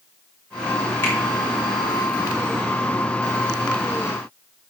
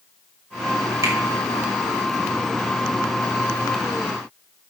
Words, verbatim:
(no speech)